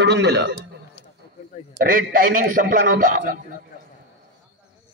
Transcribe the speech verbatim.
सोडून दिलं. Red timing संपला नव्हता.